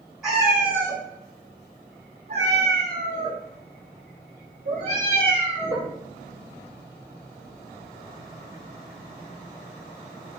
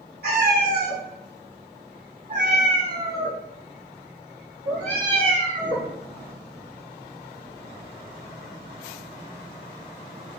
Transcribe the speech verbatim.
(no speech)